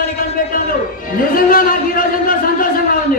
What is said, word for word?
కనిపెట్టాను. నిజంగా నాకు ఈ రోజు ఎంతో సంతోషంగా ఉంది.